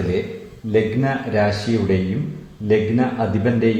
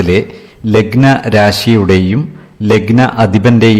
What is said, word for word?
ലെ ലഗ്ന രാശിയുടെയും ലഗ്ന അധിപന്റെയും